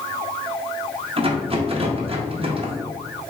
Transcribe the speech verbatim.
(no speech)